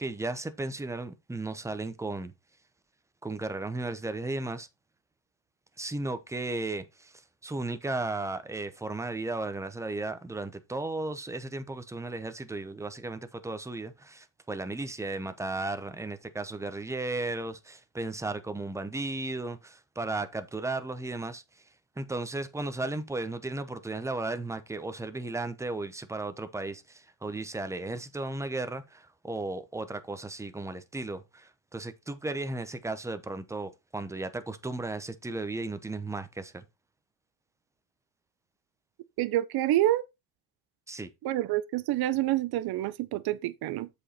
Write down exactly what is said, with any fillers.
que ya se pensionaron no salen con, con carreras universitarias y demás, sino que su única eh, forma de vida o de ganarse la vida durante todo ese tiempo que estuvo en el ejército, y básicamente fue toda su vida, fue la milicia, de matar, en este caso, guerrilleros, pensar como un bandido, para capturarlos y demás. Entonces, cuando salen, pues no tienen oportunidades laborales más que o ser vigilante o irse para otro país, o irse al ejército a una guerra o otra cosa así como el estilo. Entonces, ¿tú qué harías en ese caso de pronto cuando ya te acostumbras a ese estilo de vida y no tienes más que hacer? ¿Que yo qué haría? Sí. Bueno, pues es que esto ya es una situación más hipotética, ¿no?